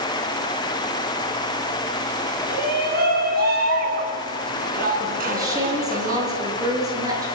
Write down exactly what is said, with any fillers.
Applications and lots of birds.